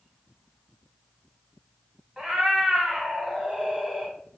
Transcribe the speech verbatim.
(no speech)